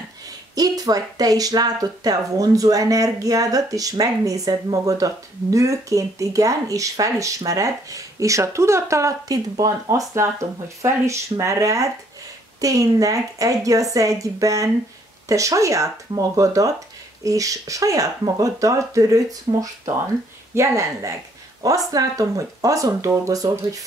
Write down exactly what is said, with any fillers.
Itt vagy te is, látod te a vonzó energiádat, és megnézed magadat nőként, igen, és felismered, és a tudatalattidban azt látom, hogy felismered tényleg egy az egyben te saját magadat, és saját magaddal törődsz mostan, jelenleg. Azt látom, hogy azon dolgozol, hogy